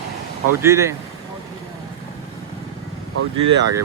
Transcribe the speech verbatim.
ਫੌਜੀ ਦੇ ਫੌਜੀ ਦੇ ਆ ਗਏ